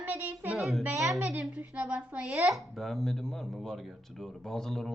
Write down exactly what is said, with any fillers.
Beğenmediyseniz beğenmedim tuşuna basmayı. Beğenmedim var mı? Var gerçi, doğru. Bazıları